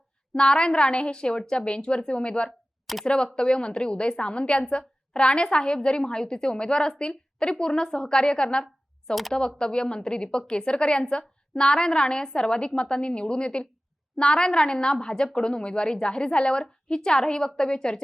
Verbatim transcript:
नारायण राणे हे शेवटच्या बेंचवरचे उमेदवार. तिसरं वक्तव्य मंत्री उदय सामंत यांचं. राणे साहेब जरी महायुतीचे उमेदवार असतील तरी पूर्ण सहकार्य करणार. चौथं वक्तव्य मंत्री दीपक केसरकर यांचं. नारायण राणे सर्वाधिक मतांनी निवडून येतील. नारायण राणेंना भाजपकडून उमेदवारी जाहीर झाल्यावर ही चारही वक्तव्य चर्चेत